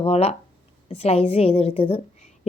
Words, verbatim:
സവാള സ്ലൈസ് ചെയ്തെടുത്തത്